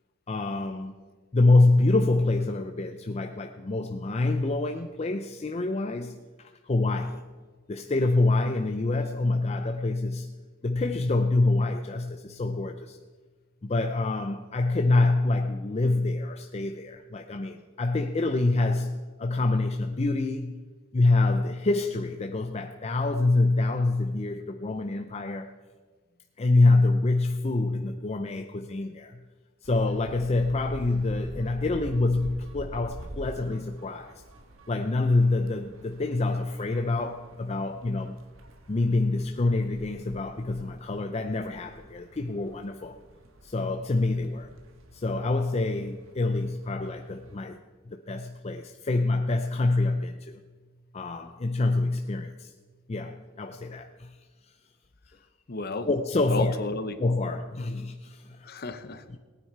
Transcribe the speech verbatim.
Um, the most beautiful place I've ever been to, like like most mind blowing place scenery wise, Hawaii, the state of Hawaii in the U S. Oh my God, that place is the pictures don't do Hawaii justice. It's so gorgeous, but um, I could not like live there or stay there. Like I mean, I think Italy has a combination of beauty. You have the history that goes back thousands and thousands of years, the Roman Empire, and you have the rich food and the gourmet cuisine there. So, like I said, probably the and Italy was ple- I was pleasantly surprised. Like none of the, the the the things I was afraid about about you know me being discriminated against about because of my color that never happened there. The people were wonderful. So to me, they were. So I would say Italy is probably like the my the best place, fate my best country I've been to, um, in terms of experience. Yeah, I would say that. Well, Well, so well, far, totally. so far.